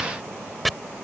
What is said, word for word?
(no speech)